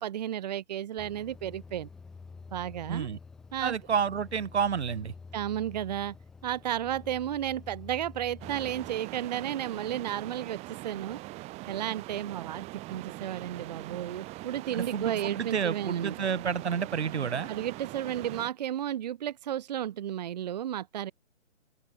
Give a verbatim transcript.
పదిహేను, ఇరవై కేజీలనేది పెరిగిపోయాను బాగా. హ్మ్. ఆ! అది కా రొటీన్ కామన్‌లెండి. కామన్ కదా! ఆ తర్వాతేమో నేను పెద్దగా ప్రయత్నాలేం చేయకుండానే నేను మళ్ళీ నార్మల్‌గా వచ్చేసాను. ఎలా అంటే మా వారు తిట్టించేసేవాడండి బాబు. ఎప్పుడు అంటే తిండి ఫుడ్ గో ఫుడ్ తే ఏడిపించడమే ఫుడ్ నన్ను. తే పెడతానంటే పరిగెట్టేవాడా? పరిగెట్టేసేవాడండి. మాకేమో డ్యూప్లెక్స్ హౌస్‌లో ఉంటుంది మా ఇల్లు. మా అత్తారింటి